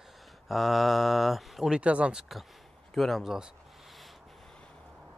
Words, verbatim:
Unitazdan chiqqan. Ko'ramiz hozir.